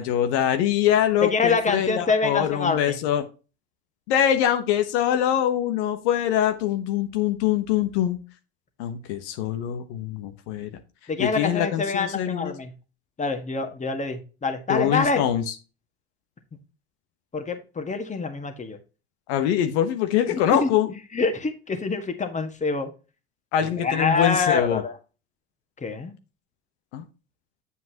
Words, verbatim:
Yo daría lo que la canción fuera por un beso de ella, aunque solo uno fuera. Tum, tum, tum, tum, tum, tum. Aunque solo uno fuera. ¿De quién, ¿De quién es la canción, es la canción Seven Army? Dale, yo, yo ya le di. Dale, dale, dale. Stones. ¿Por qué, ¿Por qué eligen la misma que yo? Abrí, por fin, porque es el que conozco. ¿Qué significa mancebo? Alguien que tiene un buen cebo. ¿Qué?